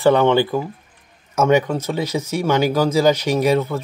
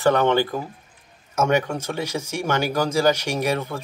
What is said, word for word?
আসসালামু আলাইকুম। আমরা এখন চলে এসেছি মানিকগঞ্জ জেলার সিংহের উপর